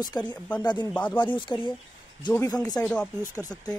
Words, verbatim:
Use करिए, पंद्रह दिन बाद बाद यूज़ करिए। जो भी फंगिसाइड हो आप यूज़ कर सकते हैं।